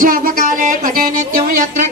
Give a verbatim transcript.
Shabakale Padenityam Yatra